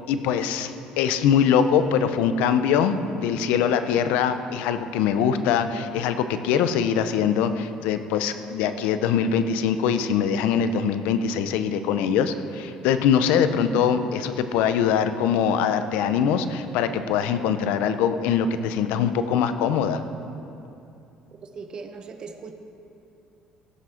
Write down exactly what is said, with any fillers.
Y pues es muy loco, pero fue un cambio del cielo a la tierra, es algo que me gusta, es algo que quiero seguir haciendo. Entonces, pues de aquí es dos mil veinticinco y si me dejan en el dos mil veintiséis seguiré con ellos. Entonces, no sé, de pronto eso te puede ayudar como a darte ánimos para que puedas encontrar algo en lo que te sientas un poco más cómoda. Sí, que no se te escucha.